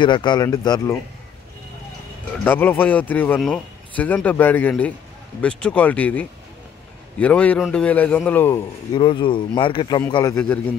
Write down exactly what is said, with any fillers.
రకాలండి ధరలు double five three one Syngenta బ్యాడ్గా అండి, బెస్ట్ క్వాలిటీ ఇది. ఇరవై రెండు వేల ఐదు వందలు ఈరోజు మార్కెట్లో అమ్మకాలు అయితే జరిగింది.